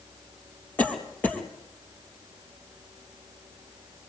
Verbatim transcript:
(no speech)